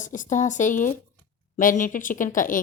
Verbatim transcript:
इस तरह से ये मैरिनेटेड चिकन का एक